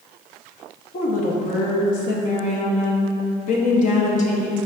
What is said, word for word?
Poor little bird, said Mariana, bending down and taking